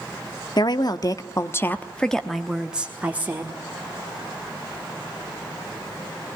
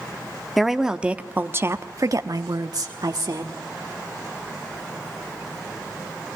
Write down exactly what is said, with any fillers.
Very well, Dick, old chap. Forget my words, I said.